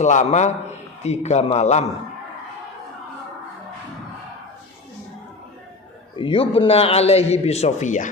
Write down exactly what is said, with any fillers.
selama tiga malam. Yubna alaihi bisofiyah,